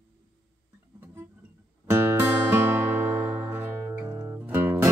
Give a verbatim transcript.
(no speech)